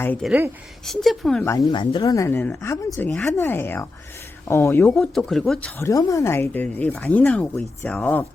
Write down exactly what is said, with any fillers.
아이들을 신제품을 많이 만들어내는 화분 중에 하나예요. 어, 요것도 그리고 저렴한 아이들이 많이 나오고 있죠.